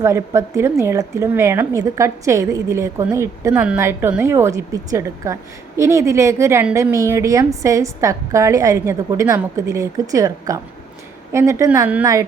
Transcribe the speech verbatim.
വലുപ്പത്തിലും നീളത്തിലും വേണം ഇത് കട്ട് ചെയ്ത് ഇതിലേക്കൊന്ന് ഇട്ട് നന്നായിട്ടൊന്ന് യോജിപ്പിച്ചെടുക്കാൻ. ഇനി ഇതിലേക്ക് രണ്ട് മീഡിയം സൈസ് തക്കാളി അരിഞ്ഞത് കൂടി നമുക്കിതിലേക്ക് ചേർക്കാം. എന്നിട്ട് നന്നായിട്ട്